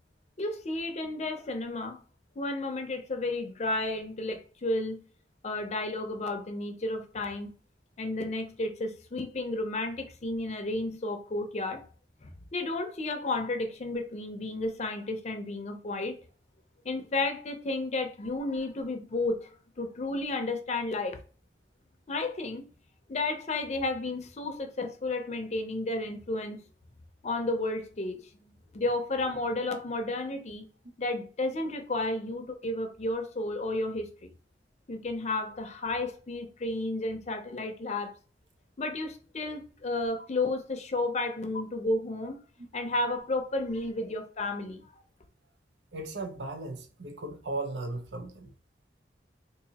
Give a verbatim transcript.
You see it in their cinema. One moment it's a very dry, intellectual uh, dialogue about the nature of time, and the next it's a sweeping romantic scene in a rain soaked courtyard. They don't see a contradiction between being a scientist and being a poet. In fact, they think that you need to be both to truly understand life. I think that's why they have been so successful at maintaining their influence on the world stage. They offer a model of modernity that doesn't require you to give up your soul or your history. You can have the high speed trains and satellite labs, but you still uh, close the shop at noon to go home and have a proper meal with your family. It's a balance we could all learn from them.